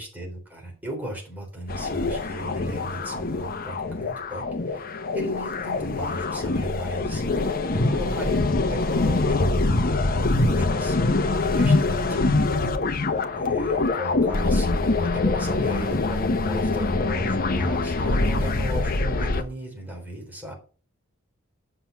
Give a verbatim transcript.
Estedo, cara. Eu gosto do Botânia, assim, eu acho que ele é realmente são muito próprio, muito próprio. Ele não é tanto baixo, você não vai assim. Eu colocaria no organismo da vida, sabe?